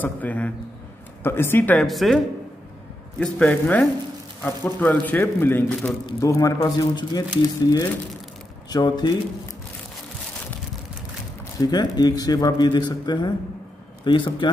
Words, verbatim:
सकते हैं। तो इसी टाइप से इस पैक में आपको ट्वेल्व शेप मिलेंगी। तो दो हमारे पास ये हो चुकी हैं, तीसरी है, चौथी, ठीक है, एक शेप आप ये देख सकते हैं। तो ये सब क्या